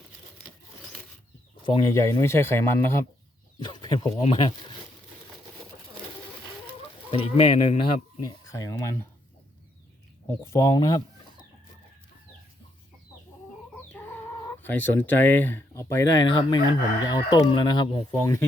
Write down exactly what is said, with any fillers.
ฟองใหญ่ๆนี่ไม่ใช่ไขมันนะครับเป็นผมเอามาเป็นอีกแม่หนึ่งนะครับเนี่ยไข่ของมันหกฟองนะครับใครสนใจเอาไปได้นะครับไม่งั้นผมจะเอาต้มแล้วนะครับหกฟองนี้